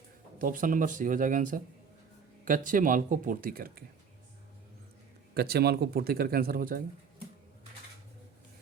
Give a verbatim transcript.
तो option number C हो जाएगा आंसर, कच्चे माल को पूर्ति करके। कच्चे माल को पूर्ति करके आंसर हो जाएगा।